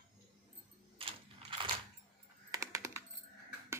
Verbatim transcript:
(no speech)